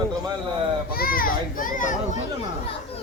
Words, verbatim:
பக்கத்து